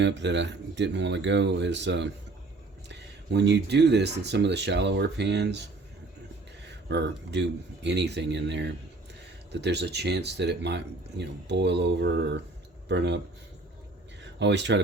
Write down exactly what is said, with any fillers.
that I didn't want to go is um, when you do this in some of the shallower pans, or do anything in there, that there's a chance that it might, you know, boil over or burn up. I always try to